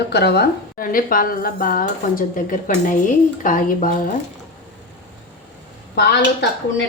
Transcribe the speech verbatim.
ఒక రవ్వ రెండు పాలల్లో బాగా కొంచెం దగ్గర పడినాయి, కాగి బాగా పాలు తక్కువ